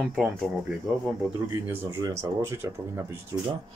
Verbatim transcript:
pompą obiegową, bo drugiej nie zdążyłem założyć, a powinna być druga.